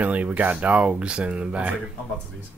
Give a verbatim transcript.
Apparently we got dogs in the back. I'm about to sneeze.